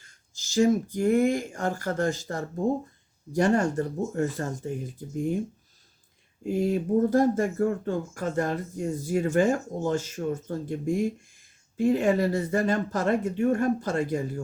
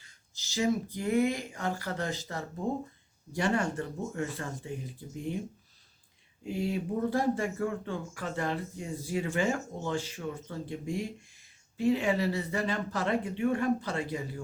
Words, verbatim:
Şimdi arkadaşlar bu geneldir, bu özel değil gibi. Ee, buradan da gördüğüm kadar zirve ulaşıyorsun gibi. Bir elinizden hem para gidiyor hem para geliyor.